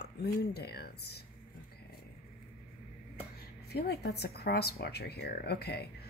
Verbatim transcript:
Moon Dance. Okay. I feel like that's a cross watcher here. Okay.